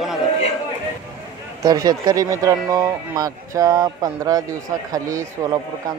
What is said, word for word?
तर शेतकरी मित्रांनो, मागच्या पंधरा दिवसाखाली सोलापूर कांदा